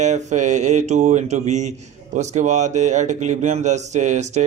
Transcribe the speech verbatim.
F A two into B, उसके बाद at equilibrium the state